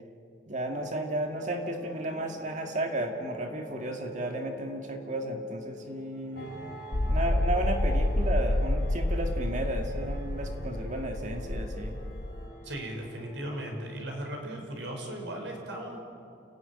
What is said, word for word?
Ya no, saben- ya no saben qué exprimirle más a esa saga, como Rápido y Furioso, ya le meten mucha cosa. Entonces sí, una, una buena película, un- siempre las primeras, eran las que conservan la esencia, sí. Sí, definitivamente. Y las de Rápido y Furioso igual están